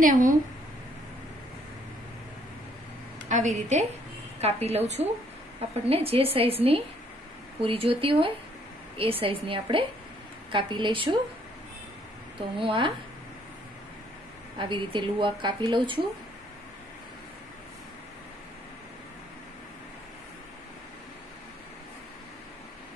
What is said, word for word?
ને હું આવી રીતે કાપી લઉં છું. આપણને જે સાઈઝની પૂરી જોતી હોય એ સાઈઝની આપણે કાપી લઈશું. તો હું આ આવી રીતે લુઆ કાપી લઉં છું.